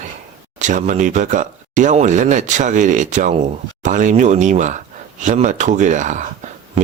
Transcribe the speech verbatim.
ဂျာမနီဘက်ကတရားဝင်လက်နက်ချခဲ့တဲ့အကြောင်းကိုဘာလင်မြို့အနီးမှာလက်မှတ်ထိုးခဲ့တာဟာ